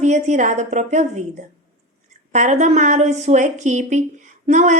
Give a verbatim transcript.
havia tirado a própria vida. Para Damaro e sua equipe, não era